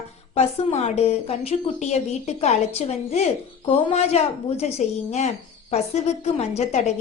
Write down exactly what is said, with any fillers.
பசுமாடு கன்றுக்குட்டிய வீட்டுக்கு அழைச்சி வந்து கோமாஜா பூஜை செய்யுங்க. பசுவுக்கு மஞ்சள் தடவி